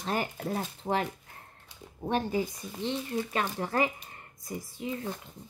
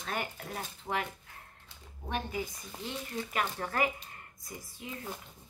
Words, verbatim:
la toile One Day City, je garderai celle-ci, je trouve